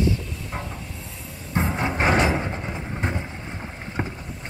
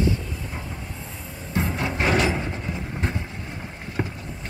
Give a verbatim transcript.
(no speech)